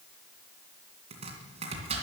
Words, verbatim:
(no speech)